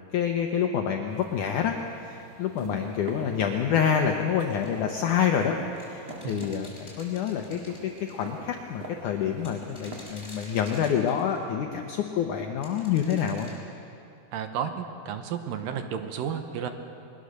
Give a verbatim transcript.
cái cái cái lúc mà bạn vấp ngã đó, lúc mà bạn, kiểu là, nhận ra là cái mối quan hệ này là sai rồi đó, thì, ờ, bạn có nhớ là cái cái cái cái khoảnh khắc mà cái thời điểm mà cái bạn bạn bạn nhận ra điều đó á, thì cái cảm xúc của bạn nó như thế nào hông? À, có chứ, cảm xúc mình rất là trùng xuống á, kiểu là